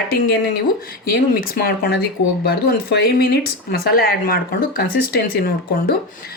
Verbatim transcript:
ಸ್ಟಾರ್ಟಿಂಗೇನೆ ನೀವು ಏನು ಮಿಕ್ಸ್ ಮಾಡ್ಕೊಳೋದಕ್ಕೆ ಹೋಗಬಾರ್ದು. ಒಂದು ಫೈವ್ ಮಿನಿಟ್ಸ್ ಮಸಾಲೆ ಆ್ಯಡ್ ಮಾಡಿಕೊಂಡು ಕನ್ಸಿಸ್ಟೆನ್ಸಿ ನೋಡಿಕೊಂಡು